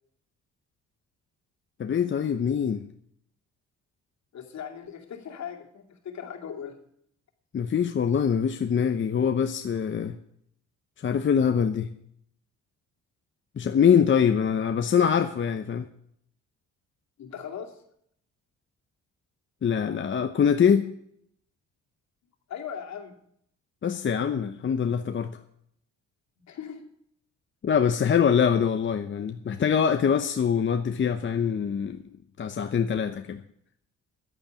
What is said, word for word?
طب ايه؟ طيب مين؟ بس يعني افتكر حاجة، افتكر حاجة وقولها. مفيش والله، مفيش في دماغي، هو بس آه، مش عارف ايه الهبل دي. مش مين طيب؟ أنا بس انا عارفه يعني، فاهم؟ انت خلاص. لا لا، كوناتي. ايوه يا عم. بس يا عم الحمد لله افتكرته. لا بس حلوه اللعبه دي والله، فاهم؟ محتاجه وقت بس ونودي فيها، فاهم؟ بتاع ساعتين تلاتة كده.